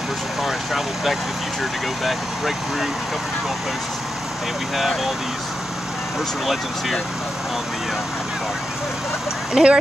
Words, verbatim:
Commercial car has traveled back to the future to go back and break through a couple of goalposts, and we have all these Mercer legends here on the, uh, on the car. And who are